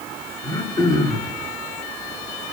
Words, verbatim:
(no speech)